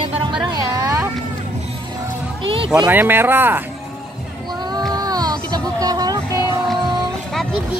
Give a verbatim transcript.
Barang-barang ya. Ih, warnanya merah. Wow, kita buka. Halo Keo. Tapi di